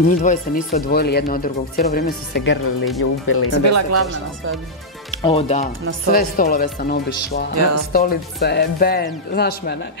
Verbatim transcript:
Njih dvoje se nisu odvojili jedno od drugog, cijelo vrijeme su se grlili, ljubili. Sam bila glavna na sebi. O da, sve stolove sam obišla, stolice, band, znaš mene.